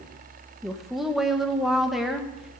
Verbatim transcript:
You'll fool away a little while there,